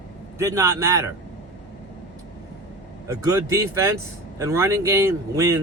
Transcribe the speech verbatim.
did not matter. A good defense and running game wins.